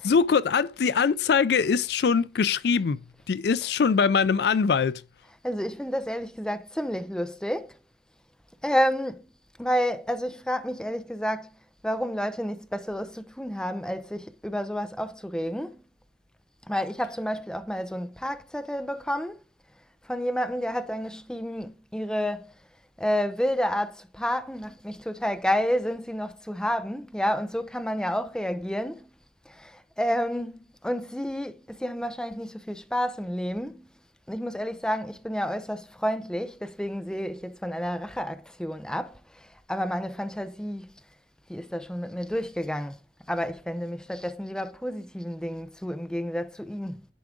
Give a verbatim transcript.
Suko, die Anzeige ist schon geschrieben. Die ist schon bei meinem Anwalt. Also ich finde das ehrlich gesagt ziemlich lustig. Ähm, weil, also ich frage mich ehrlich gesagt, warum Leute nichts Besseres zu tun haben, als sich über sowas aufzuregen. Weil ich habe zum Beispiel auch mal so einen Parkzettel bekommen von jemandem, der hat dann geschrieben, ihre äh, wilde Art zu parken macht mich total geil, sind sie noch zu haben? Ja, und so kann man ja auch reagieren. Ähm, und sie, sie haben wahrscheinlich nicht so viel Spaß im Leben. Und ich muss ehrlich sagen, ich bin ja äußerst freundlich, deswegen sehe ich jetzt von einer Racheaktion ab. Aber meine Fantasie, die ist da schon mit mir durchgegangen. Aber ich wende mich stattdessen lieber positiven Dingen zu, im Gegensatz zu Ihnen.